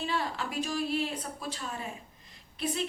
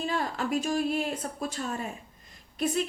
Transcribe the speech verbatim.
ना अभी जो ये सब कुछ आ रहा है, किसी